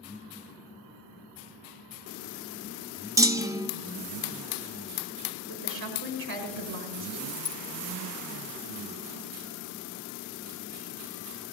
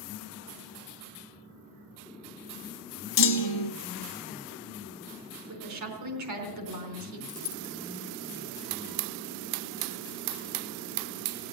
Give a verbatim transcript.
With the shuffling tread of the blonde teeth.